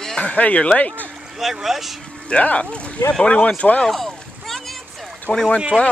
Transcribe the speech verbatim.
Hey, you're late. You like Rush? Yeah. yeah twenty-one twelve. Wrong answer. twenty-one twelve.